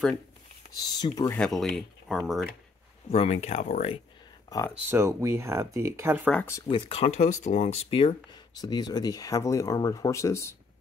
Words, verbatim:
different super heavily armored Roman cavalry. Uh, so we have the cataphracts with Contos, the long spear. So these are the heavily armored horses.